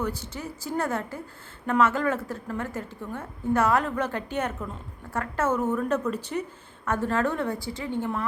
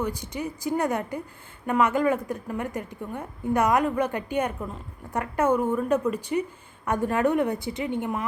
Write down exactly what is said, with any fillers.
வச்சுட்டு சின்னதாட்டு நம்ம அகல் விளக்கு திரட்டின மாதிரி திரட்டிக்கோங்க. இந்த ஆள் இவ்வளோ கட்டியாக இருக்கணும். கரெக்டாக ஒரு உருண்டை பிடிச்சி அது நடுவில் வச்சுட்டு நீங்கள் மா